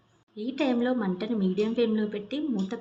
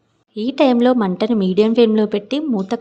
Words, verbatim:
ఈ టైంలో మంటను మీడియం ఫ్లేమ్లో పెట్టి మూత